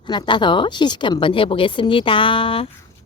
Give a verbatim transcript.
하나 따서 시식 한번 해보겠습니다.